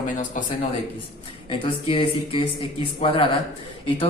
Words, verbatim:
menos coseno de x. Entonces quiere decir que es x cuadrada y todo